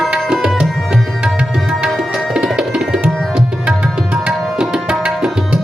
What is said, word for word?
(no speech)